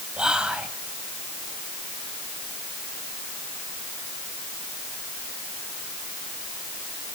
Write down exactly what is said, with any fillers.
Why?